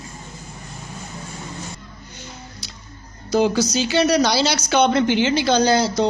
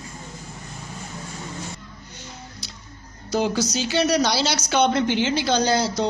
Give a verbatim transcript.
तो cosecant nine x का आपने पीरियड निकालना है। तो